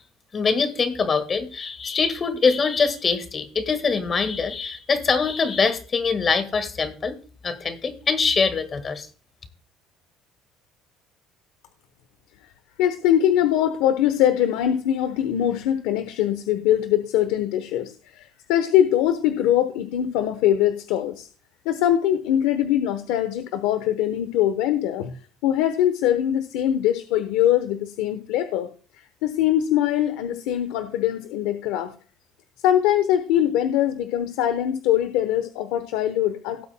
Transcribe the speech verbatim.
When you think about it, street food is not just tasty, it is a reminder that some of the best things in life are simple, authentic, and shared with others. Yes, thinking about what you said reminds me of the emotional connections we built with certain dishes, especially those we grew up eating from our favorite stalls. There's something incredibly nostalgic about returning to a vendor who has been serving the same dish for years with the same flavor, the same smile, and the same confidence in their craft. Sometimes I feel vendors become silent storytellers of our childhood, our